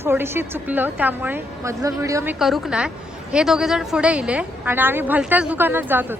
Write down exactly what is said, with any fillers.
थोडीशी चुकलं त्यामुळे मधलं व्हिडिओ मी करूक नाही. हे दोघे जण पुढे इले आणि आम्ही भलत्याच दुकानात जात होतो.